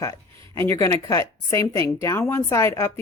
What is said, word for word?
cut. And you're going to cut, same thing, down one side, up the